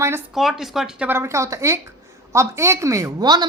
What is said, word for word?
Minus cot square theta बराबर क्या होता है एक। अब एक में वन